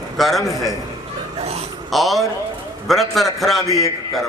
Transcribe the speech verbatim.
कर्म है और व्रत रखना भी एक कर्म।